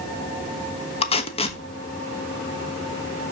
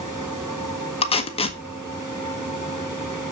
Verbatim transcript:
(no speech)